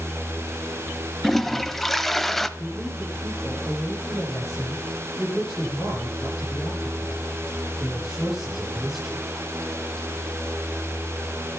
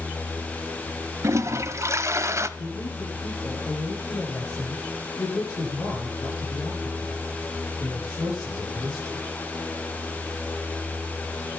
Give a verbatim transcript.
Even if people only see a lesson, it makes me want what to be offered. They are sources of wisdom.